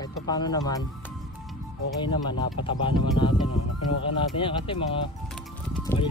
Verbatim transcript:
Ito paano naman, okay naman, napataba naman natin. Pinuka natin yan kasi mga